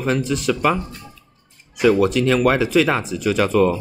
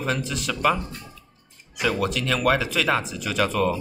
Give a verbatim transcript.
分之十八，所以我今天 y 的最大值就叫做